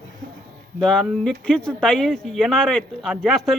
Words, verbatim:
नक्कीच ताई येणार आहेत आणि जास्त